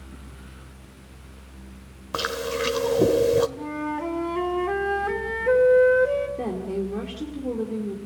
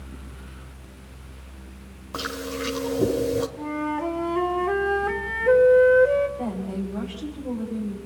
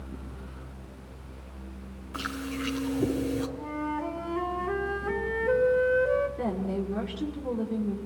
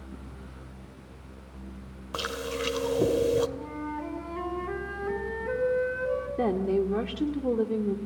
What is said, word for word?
Then they rushed into the living room